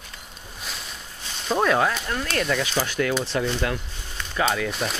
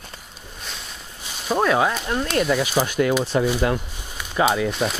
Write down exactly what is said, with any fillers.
Olyan, érdekes kastély volt szerintem. Kár érte.